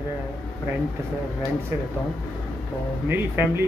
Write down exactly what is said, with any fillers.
Rent से rent से रहता हूँ। तो मेरी फैमिली